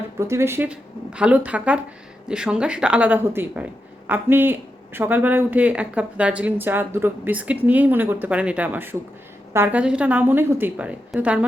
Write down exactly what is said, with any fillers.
প্রতিবেশীর ভালো থাকার যে সংজ্ঞা সেটা আলাদা হতেই পারে। আপনি সকালবেলায় উঠে এক কাপ দার্জিলিং চা দুটো বিস্কিট নিয়েই মনে করতে পারেন এটা আমার সুখ, তার কাছে সেটা না মনে হতেই পারে। তো তার